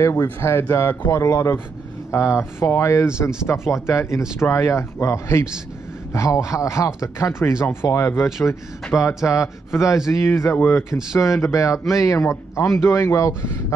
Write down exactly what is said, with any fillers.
We've had uh, quite a lot of uh, fires and stuff like that in Australia. Well, heaps. The whole half the country is on fire virtually. But uh, for those of you that were concerned about me and what I'm doing, well,